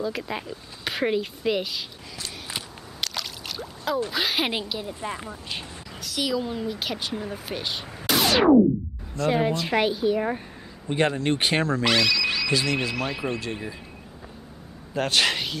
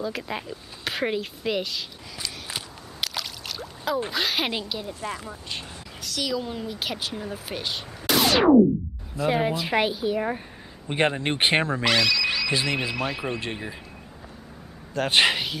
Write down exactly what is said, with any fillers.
Look at that pretty fish. Oh, I didn't get it that much. See you when we catch another fish. Another so it's one? Right here. We got a new cameraman. His name is Micro Jigger. That's